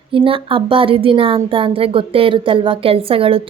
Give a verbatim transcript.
ಇನ್ನು ಹಬ್ಬ ಹರಿದಿನ ಅಂತ ಅಂದರೆ ಗೊತ್ತೇ ಇರುತ್ತಲ್ವ, ಕೆಲಸಗಳು